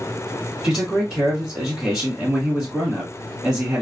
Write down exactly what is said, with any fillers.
He took great care of his education, and when he was grown up, as he had